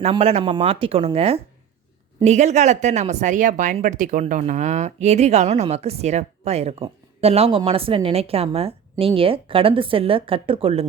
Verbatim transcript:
நம்மளை நம்ம மாற்றிக்கணுங்க. நிகழ்காலத்தை நம்ம சரியாக பயன்படுத்தி கொண்டோன்னா எதிர்காலம் நமக்கு சிறப்பாக இருக்கும். இதெல்லாம் உங்கள் மனசில் நினைக்காம நீங்கள் கடந்து செல்ல கற்றுக்கொள்ளுங்க.